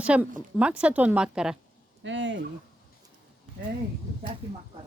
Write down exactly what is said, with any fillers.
Це Макса тон макара. Ей, ей, всякі макари.